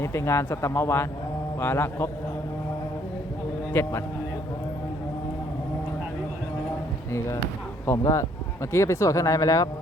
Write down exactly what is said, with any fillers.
นี่เป็นงานสัตมวานวาระครบเจ็ดวันนี่ก็ผมก็เมื่อกี้ไปสวดข้างในมาแล้วครับ